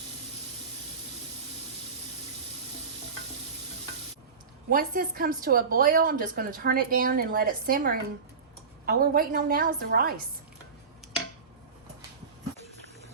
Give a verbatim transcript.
Once this comes to a boil, I'm just going to turn it down and let it simmer, and all we're waiting on now is the rice.